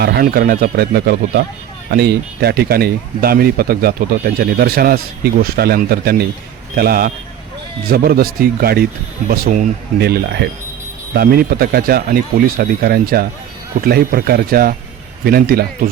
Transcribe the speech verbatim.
मारहाण करण्याचा प्रयत्न करत होता आणि त्या ठिकाणी दामिनी पथक जात होतं. त्यांच्या निदर्शनास ही गोष्ट आल्यानंतर त्यांनी त्याला जबरदस्ती गाडीत बसवून नेलेलं आहे. दामिनी पथकाच्या आणि पोलीस अधिकाऱ्यांच्या कुठल्याही प्रकारच्या विनंतीला तो